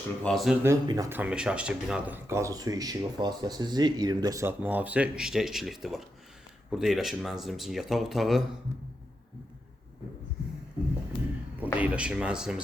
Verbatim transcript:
Hazırdır. Bina tam beş yaşlı binadır. Qazı suyu işığı fasiləsiz iyirmi dörd saat mühafizə, işdə iki lifti var. Burada yerləşir mənzilimizin yataq otağı. Burada yerləşir mənzilimizin